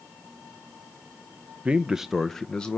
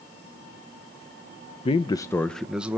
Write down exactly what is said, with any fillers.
Beam distortion is